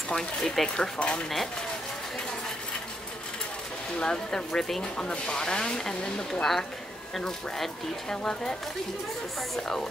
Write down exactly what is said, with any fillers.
It's going to be big for fall knit. Love the ribbing on the bottom and then the black and red detail of it. This is so